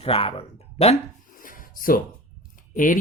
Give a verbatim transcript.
traveled. Done. So area